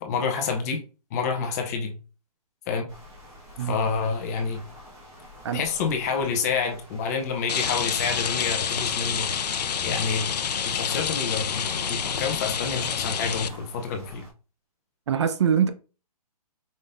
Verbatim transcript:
فمره حسب دي ومره ما حسبش دي، فاهم؟ مم. فيعني أنا تحسه بيحاول يساعد، وبعدين لما يجي يحاول يساعد الدنيا تبوظ منه. يعني الشخصيات ال- الحكام في اسبانيا مش احسن حاجه في الفتره الاخيره. أنا حاسس إن اللي أنت